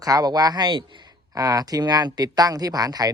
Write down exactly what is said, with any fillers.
ค้าบอกว่าให้อ่าทีมงานติดตั้งที่ผานไถ